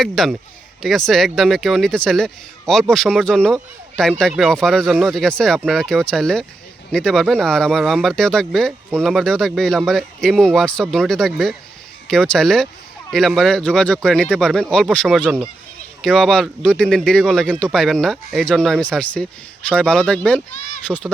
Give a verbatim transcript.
একদমই ঠিক আছে, একদমে কেউ নিতে চাইলে অল্প সময়ের জন্য টাইম থাকবে অফারের জন্য, ঠিক আছে, আপনারা কেউ চাইলে নিতে পারবেন। আর আমার নাম্বার দেওয়া থাকবে, ফোন নাম্বার দেওয়া থাকবে, এই নাম্বারে ইমো হোয়াটসঅ্যাপ দুটোই থাকবে, কেউ চাইলে এই নাম্বারে যোগাযোগ করে নিতে পারবেন অল্প সময়ের জন্য। কেউ আবার দুই তিন দিন দেরি করলে কিন্তু পাইবেন না, এই জন্য আমি ছাড়ছি। সবাই ভালো থাকবেন, সুস্থ